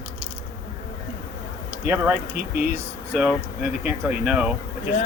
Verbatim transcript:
You have a right to keep bees, so they can't tell you no. It's just